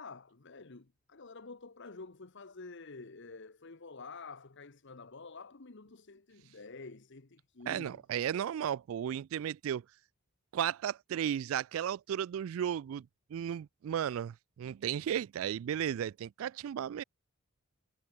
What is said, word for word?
Ah, velho, a galera botou pra jogo, foi fazer, é, foi enrolar, foi cair em cima da bola lá pro minuto cento e dez, É, não, cento e quinze. aí é normal, pô. O Inter meteu quatro a três, aquela altura do jogo, não- mano, não tem jeito. Aí beleza, aí tem que catimbar mesmo.